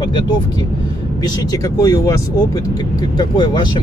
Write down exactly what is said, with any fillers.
подготовки. Пишите, какой у вас опыт, какое ваше